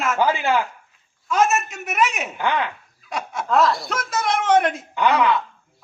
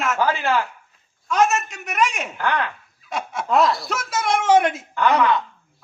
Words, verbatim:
பாடினார். அதற்கு பிறகு சுந்தரர் ஒரு அடி. ஆமா